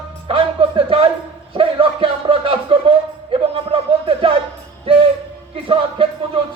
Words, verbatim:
কায়েম করতে চাই, সেই লক্ষ্যে আমরা কাজ করব। এবং আমরা বলতে চাই যে কিসান ক্ষেত মজুর